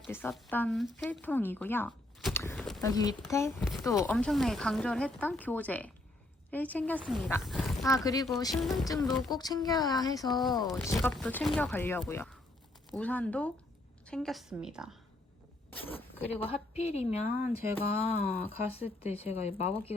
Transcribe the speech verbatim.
썼던 필통이고요. 여기 밑에 또 엄청나게 강조를 했던 교재를 챙겼습니다. 아, 그리고 신분증도 꼭 챙겨야 해서 지갑도 챙겨가려고요. 우산도 챙겼습니다. 그리고 하필이면 제가 갔을 때 제가 마법기가